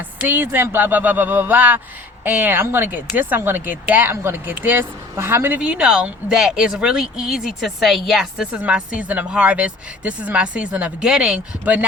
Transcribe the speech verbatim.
season, blah, blah, blah, blah, blah, blah. And I'm going to get this, I'm going to get that, I'm going to get this. But how many of you know that it's really easy to say, yes, this is my season of harvest, this is my season of getting, but now